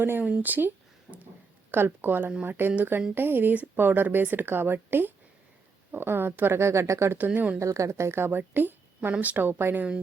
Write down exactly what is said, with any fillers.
ఉంచి కలుపుకోవాలన్నమాట. ఎందుకంటే ఇది పౌడర్ బేస్డ్ కాబట్టి త్వరగా గడ్డ కడుతుంది, ఉండలు కడతాయి కాబట్టి మనం స్టవ్ పైన